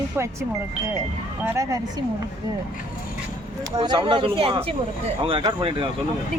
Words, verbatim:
உப்பு அச்சு முறுக்கு, வரகரிசி முறுக்கு, வரகரிசி அச்சு முறுக்கு. அவங்க ரெக்கார்ட் பண்ணிட்டு இருக்காங்க, சொல்லுங்க.